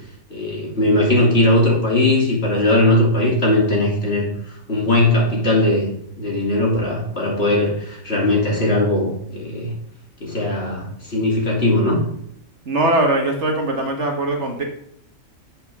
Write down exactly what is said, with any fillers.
Eh, me imagino que ir a otro país y para ayudar en otro país también tenés que tener un buen capital de, de dinero para, para poder realmente hacer algo eh, que sea significativo, ¿no? No, la verdad, yo estoy completamente de acuerdo contigo.